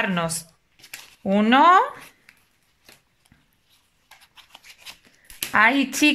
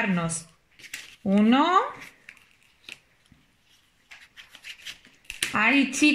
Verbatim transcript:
Uno. Ahí, chicos.